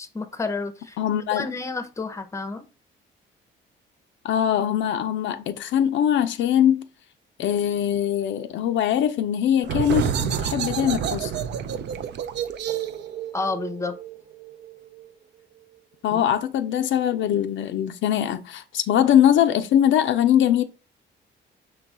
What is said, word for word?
ما كرروش. هما ان هي مفتوحة، فاهمة؟ اه هما هما اتخانقوا عشان آه هو عارف ان هي كانت بتحب تامر حسني. اه بالظبط. فهو اعتقد ده سبب ال- الخناقة. بس بغض النظر الفيلم ده اغانيه جميل.